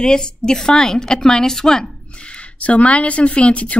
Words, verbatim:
It is defined at minus one. So minus infinity to